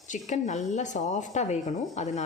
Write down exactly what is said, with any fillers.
Chicken நல்லா சாஃப்டாக வேகணும். அதனால